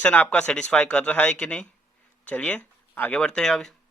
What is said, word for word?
आपका सेटिस्फाई कर रहा है कि नहीं। चलिए आगे बढ़ते हैं। अब